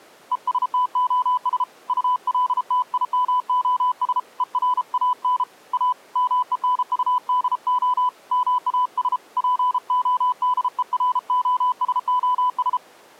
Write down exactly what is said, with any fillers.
(no speech)